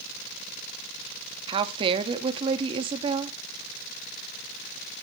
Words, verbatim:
How fared it with Lady Isabel?